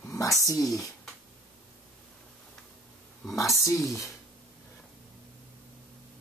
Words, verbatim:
Ma sì, ma sì,